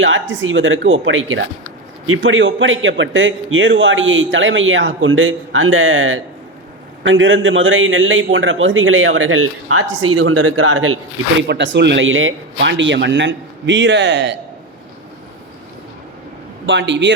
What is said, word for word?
ஆட்சி செய்வதற்கு ஒப்படைக்கிறார். இப்படி ஒப்படைக்கப்பட்டு ஏறுவாடியை தலைமையாக கொண்டு அந்த அங்கிருந்து மதுரை, நெல்லை போன்ற பகுதிகளை அவர்கள் ஆட்சி செய்து கொண்டிருக்கிறார்கள். இப்படிப்பட்ட சூழ்நிலையிலே பாண்டிய மன்னன் வீர பாண்டி வீர